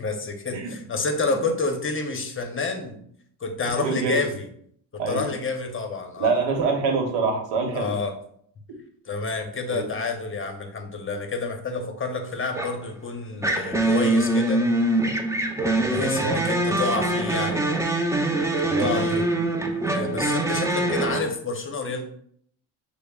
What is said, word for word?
بس كده. اصل انت لو كنت قلت لي مش فنان كنت هروح هتقول جافي. لجافي، كنت اروح ايوه. لجافي طبعا. لا لا، اه ده سؤال حلو بصراحه، سؤال حلو. اه تمام كده، طيب. تعادل يا عم الحمد لله. انا كده محتاج افكر لك في لاعب برضه يكون كويس كده، بحيث انك انت تقع فيه يعني، تقع فيه. آه، بس انت شكلك كده عارف برشلونة وريال.